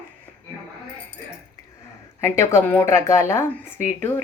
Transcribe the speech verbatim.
అంటే ఒక మూడు రకాల స్వీటు